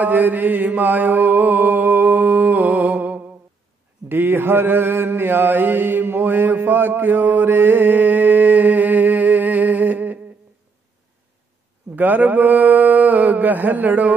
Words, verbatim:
हाजरी मायो डीहर न्याई मोए फाक्यो रे गर्भ गहलड़ो